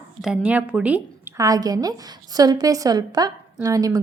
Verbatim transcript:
ಧನಿಯಾ ಪುಡಿ ಹಾಗೆಯೇ ಸ್ವಲ್ಪ ಸ್ವಲ್ಪ ನಿಮಗೆ